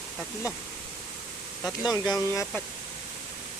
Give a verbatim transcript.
Tatlo. Tatlo hanggang apat.